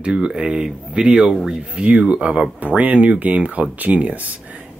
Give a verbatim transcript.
do a video review of a brand new game called Genius.